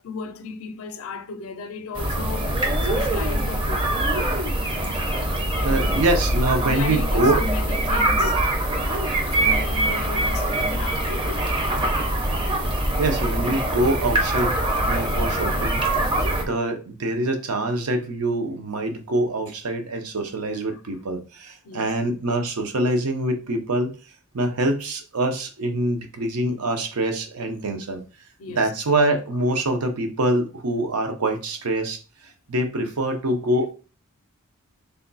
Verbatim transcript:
two or three peoples are together, it also socialize the people. Uh, yes, now when we Online can go, so many things, so many uh, it's very harmful. yes, when we go outside like for shopping, the there is a chance that you might go outside and socialize with people, Yes. and now socializing with people now helps us in decreasing our stress and tension. Yes. That's why most of the people who are quite stressed, they prefer to go